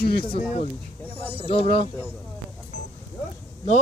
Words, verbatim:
Nie chcę odpalić. Dobra.